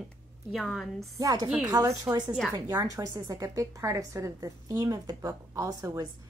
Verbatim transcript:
yarns. Yeah, different used. color choices, yeah. different yarn choices. Like a big part of sort of the theme of the book also was